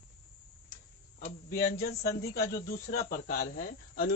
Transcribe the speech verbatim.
अब व्यंजन संधि का जो दूसरा प्रकार है